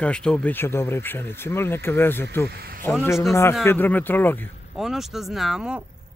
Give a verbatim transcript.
Kažete ovo biće dobre pšenice. Ima li neke veze tu s obzirom na hidrometeorologiju? Ono što znamo,